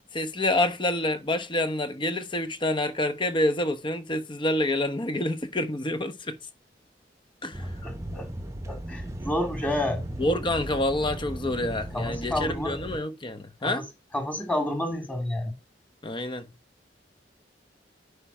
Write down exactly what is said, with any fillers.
Sesli harflerle başlayanlar gelirse üç tane arka arkaya beyaza basıyorsun. Sessizlerle gelenler gelirse kırmızıya basıyorsun. Zormuş ha. Zor kanka, vallahi çok zor ya. Kafası yani geçerim kaldırmaz. Diyorsun ama yok yani. Ha? Kafası, kafası kaldırmaz insanın yani. Aynen.